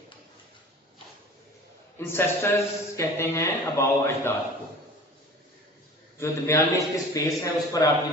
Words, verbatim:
Ancestors कहते हैं above अजदाद को। जो दरमियान में इसके स्पेस है उस पर आपकी